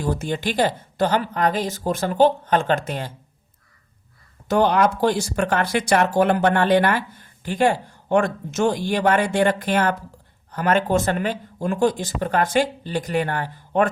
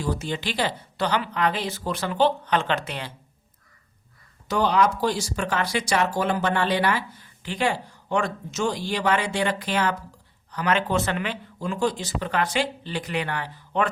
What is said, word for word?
होती है। ठीक है, तो हम आगे इस क्वेश्चन को हल करते हैं। तो आपको इस प्रकार से चार कॉलम बना लेना है। ठीक है, और जो ये बारे दे रखे हैं आप हमारे क्वेश्चन में, उनको इस प्रकार से लिख लेना है। और